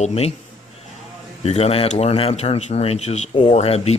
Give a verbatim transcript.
told me you're going to have to learn how to turn some wrenches or have deep